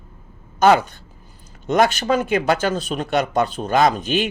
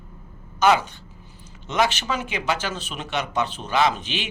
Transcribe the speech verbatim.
अर्थ: लक्ष्मण के वचन सुनकर परशुराम जी